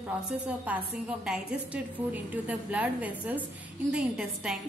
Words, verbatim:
process of passing of digested food into the blood vessels in the intestine.